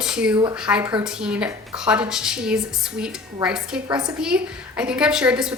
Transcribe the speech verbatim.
two high protein cottage cheese sweet rice cake recipe. I think I've shared this with